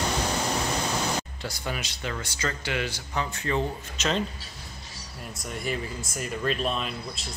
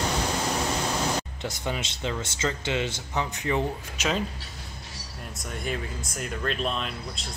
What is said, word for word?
Just finished the restricted pump fuel tune, and so here we can see the red line, which is